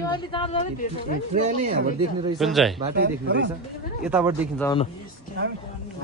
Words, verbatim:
ट्रेनै अब देख्ने रहेछ, बाटै देख्ने रहेछ, यताबाट देखिन्छ।